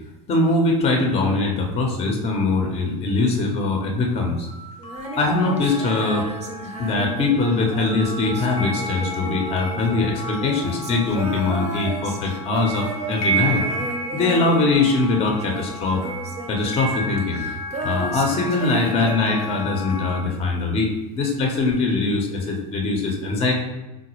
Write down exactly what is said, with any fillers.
The more we try to dominate the process, the more el- elusive uh, it becomes. I have noticed uh, that people with healthier sleep habits tend to be have healthier expectations. They don't demand eight perfect hours of every night. They allow variation without catastrophe, catastrophic thinking. Uh, a single night, bad night uh, doesn't uh, define the week. This flexibility reduces, reduces anxiety